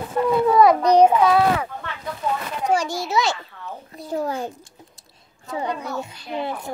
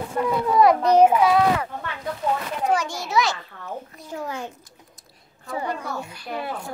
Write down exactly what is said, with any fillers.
สวัสดีค่ะสวัสดีด้วยสวัสดีค่ะ